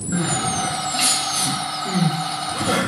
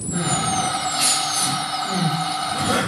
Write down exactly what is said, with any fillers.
(no speech)